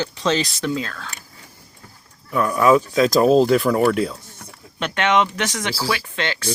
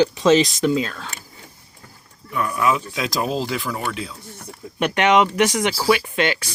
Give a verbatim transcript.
place the mirror. Uh, I'll, that's a whole different ordeal. But this is a this quick is, fix.